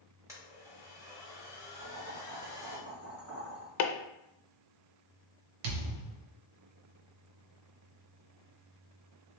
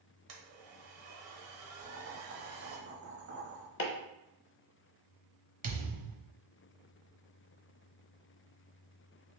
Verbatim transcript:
(no speech)